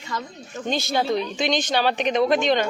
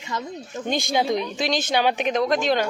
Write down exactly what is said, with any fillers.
নিস না, তুই তুই নিস না আমার থেকে, ওকে দিও না।